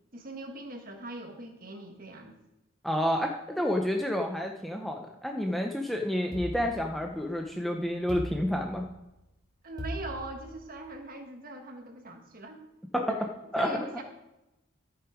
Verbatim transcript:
就是你有病的时候，他也会给你这样子。啊，哎，但我觉得这种还挺好的。哎，你们就是你你带小孩儿，比如说去溜冰，溜的频繁吗？嗯，没有，就是摔上台子之后，他们都不想去了，再也不想。